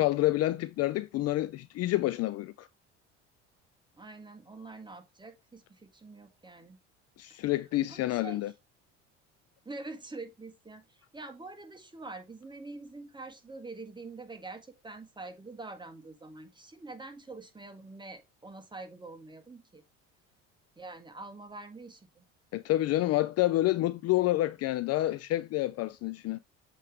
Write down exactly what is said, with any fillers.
kaldırabilen tiplerdik. Bunları iyice başına buyruk. Aynen. Onlar ne yapacak? Hiçbir fikrim yok yani. Sürekli isyan şey... halinde. Evet, sürekli isyan. Ya bu arada şu var, bizim emeğimizin karşılığı verildiğinde ve gerçekten saygılı davrandığı zaman kişi neden çalışmayalım ve ona saygılı olmayalım ki? Yani alma verme işi bu. E tabii canım, hatta böyle mutlu olarak yani daha şevkle yaparsın işini.